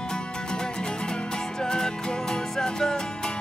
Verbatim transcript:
When you used to close at the